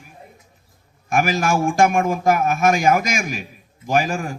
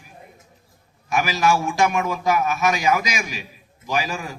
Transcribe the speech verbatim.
ಆಮೇಲೆ ನಾವು ಊಟ ಮಾಡುವಂತ ಆಹಾರ ಯಾವುದೇ ಇರಲಿ, ಬಾಯ್ಲರ್